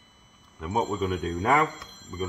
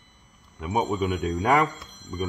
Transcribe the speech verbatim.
And what we're going to do now, we're going